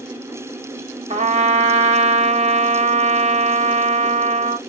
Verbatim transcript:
(no speech)